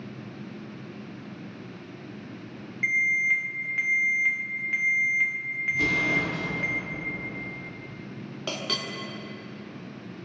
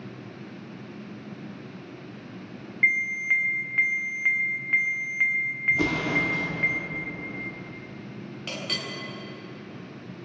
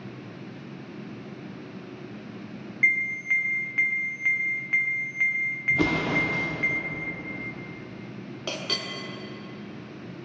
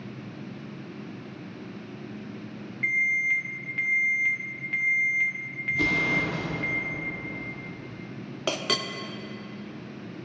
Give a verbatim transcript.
(no speech)